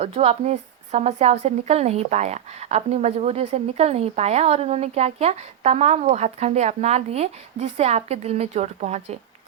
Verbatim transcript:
जो अपनी समस्याओं से निकल नहीं पाया, अपनी मजबूरियों से निकल नहीं पाया, और उन्होंने क्या किया, तमाम वो हथकंडे अपना लिए जिससे आपके दिल में चोट पहुँचे।